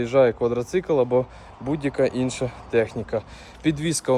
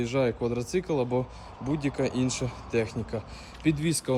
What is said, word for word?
Приїжджає квадроцикл або будь-яка інша техніка. Підвізка